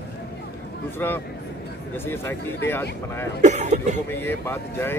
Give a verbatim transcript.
दूसरा, जैसे ये साइकिल डे आज मनाया, लोगों में ये बात जाए